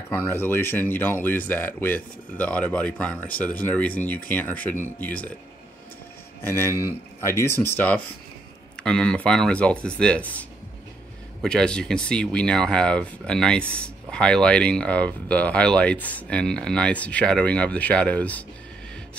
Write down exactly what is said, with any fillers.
horn resolution. You don't lose that with the auto body primer, so there's no reason you can't or shouldn't use it. And then I do some stuff, and then the final result is this, which, as you can see, we now have a nice highlighting of the highlights and a nice shadowing of the shadows.